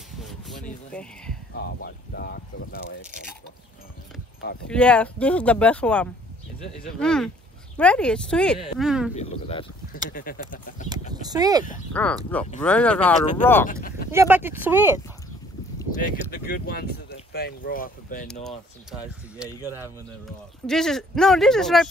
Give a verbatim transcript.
Okay. Oh, well, dark, so I don't know where it comes from. Okay. Yes, this is the best one. Is it? Is it ready? Mm. Ready, it's sweet. Yeah. Mm. Look at that. Sweet. Oh, look, right out of the rock. Yeah, but it's sweet. Yeah, the good ones that have been ripe have been nice and tasty. Yeah, you got to have them when they're ripe. This is, no, this is ripe.